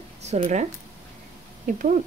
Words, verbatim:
சொல்கிறேன். இப்போது